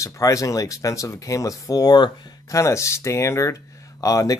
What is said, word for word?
surprisingly expensive. It came with four kind of standard uh, nickel